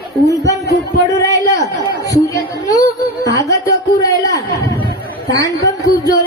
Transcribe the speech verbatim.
ऊन पण खूप पडू राहिलं, सूर्य अगं चकू राहिला, ताण पण खूप जोर